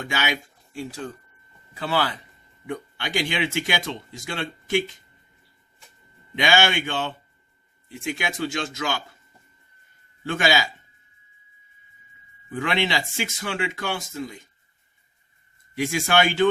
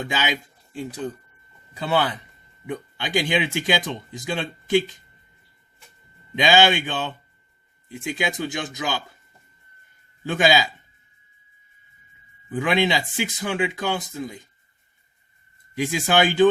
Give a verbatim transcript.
dive into. Come on. I can hear Etiketo. He's going to kick. There we go. Etiketo just dropped. Look at that. We're running at six hundred constantly. This is how you do it.